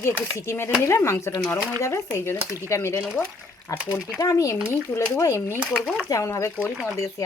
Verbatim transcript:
একটু সিটি মেরে নিলে মাংসটা নরম হয়ে যাবে, সেই জন্য সিটিটা মেরে নেবো। আর পোলট্রিটা আমি এমনিই তুলে দেবো, এমনিই করবো, যেমনভাবে করি তোমাদের